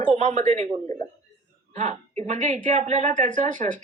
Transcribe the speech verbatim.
कोमामध्ये निघून गेला. हा म्हणजे इथे आपल्याला त्याचं